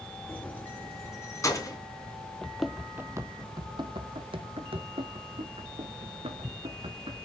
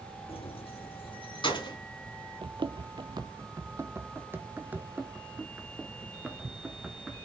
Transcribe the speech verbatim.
(no speech)